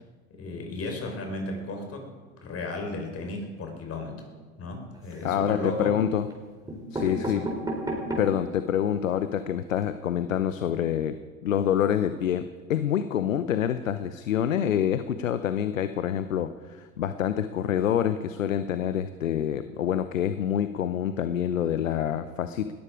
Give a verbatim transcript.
Eh, y eso es realmente el costo real del tenis por kilómetro, ¿no? Eh, Ahora te pregunto, sí, sí, perdón, te pregunto, ahorita que me estás comentando sobre los dolores de pie, ¿es muy común tener estas lesiones? Eh, he escuchado también que hay, por ejemplo, bastantes corredores que suelen tener, este, o bueno, que es muy común también lo de la fascitis